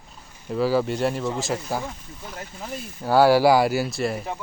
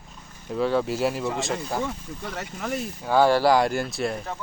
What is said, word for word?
हे बघा बिर्याणी बघू शकता. हा याला आर्यनची आहे.